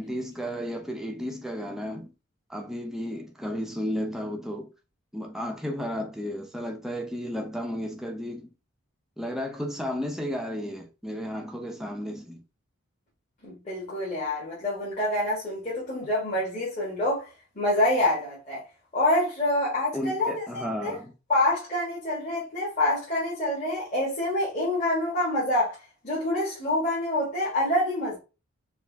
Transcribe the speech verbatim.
Nineties का या फिर एटीज़ का गाना अभी भी कभी सुन लेता हूँ तो आंखें भर आती है। ऐसा लगता है कि लता मंगेशकर जी लग रहा है खुद सामने से ही गा रही है, मेरे आंखों के सामने से। बिल्कुल यार, मतलब उनका गाना सुन के तो तुम जब मर्जी सुन लो, मजा ही आ जाता है। और अ, आजकल ना उनके जैसे इतने हाँ। फास्ट गाने चल रहे हैं, इतने फास्ट गाने चल रहे हैं, ऐसे में इन गानों का मजा, जो थोड़े स्लो गाने होते हैं, अलग ही मजा।